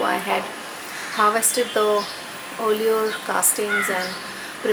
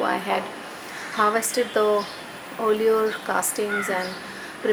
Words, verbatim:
I had harvested the oleour castings and